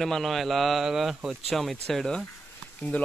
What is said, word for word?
మనం ఎలాగా వచ్చాము ఇటు సైడ్ ఇందులో